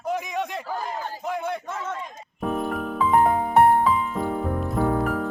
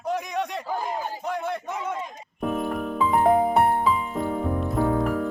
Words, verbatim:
Odi, Odi, oi, oi, oi.